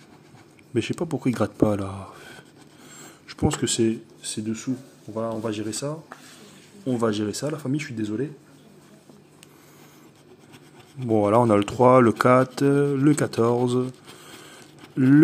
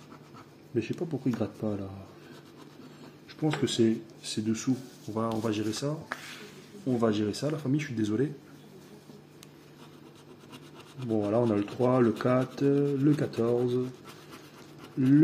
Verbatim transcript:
Mais je sais pas pourquoi il gratte pas là. Je pense que c'est c'est dessous. On va, on va gérer ça. On va gérer ça, la famille, je suis désolé. Bon, voilà, on a le trois, le quatre, le quatorze, le